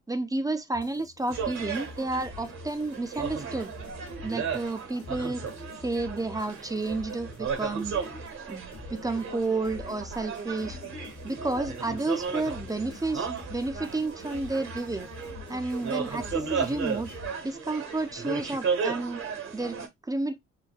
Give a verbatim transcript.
When givers finally stop giving, they are often misunderstood. Like uh, people say they have changed, become become cold or selfish because others were benefit, benefiting from their giving. And when access is removed, discomfort shows up and their